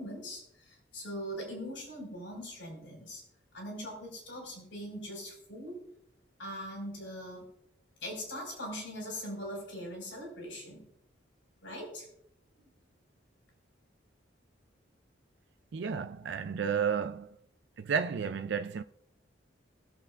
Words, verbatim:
moments. So the emotional bond strengthens, and then chocolate stops being just food and uh, it starts functioning as a symbol of care and celebration, right? Yeah, and uh, exactly. I mean, that's